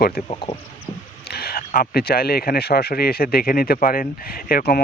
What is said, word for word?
কর্তৃপক্ষ। আপনি চাইলে এখানে সরাসরি এসে দেখে নিতে পারেন। এরকম